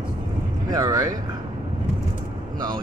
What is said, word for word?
Yeah, right? No.